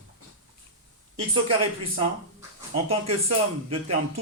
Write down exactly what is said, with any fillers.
x au carré plus un, en tant que somme de termes tout